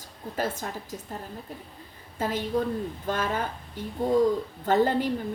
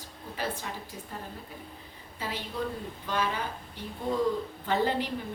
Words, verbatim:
కొత్తగా స్టార్టప్ చేస్తారన్నా కానీ తన ఈగో ద్వారా ఈగో వల్లని మేము